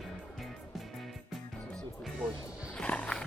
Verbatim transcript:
Сосиски прочні.